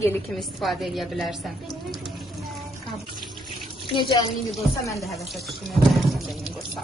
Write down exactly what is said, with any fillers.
Yeli kimi istifadə edə bilərsən. Necə əlini yudursa, mən də həvəsə düşdüm.